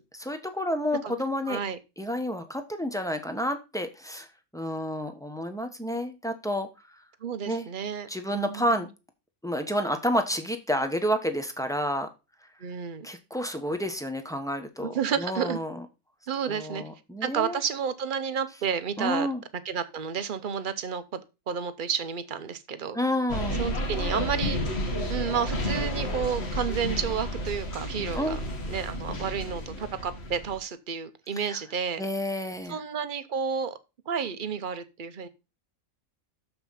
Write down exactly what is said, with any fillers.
そういうところもなんか子供はね、はい。意外に分かってるんじゃないかなって、うーん、思いますね。で、あと、そうですね、ね。自分のパン、うん。ま、自分の頭ちぎってあげるわけですから、うん。結構すごいですよね、考えると。うーん。そうですね。そう、なんかね。私も大人になって見たうん。だけだったので、その友達のこ子供と一緒に見たんですけど、うその時にあんまり、うん、まあ、普通にこう勧善懲悪というか、ヒーローがうん。ね、あの悪いのと戦って倒すっていうイメージえで、そえ。んなにこう深い意味があるっていう風に